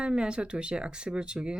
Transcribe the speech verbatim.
하면서 도시의 악습을 즐기는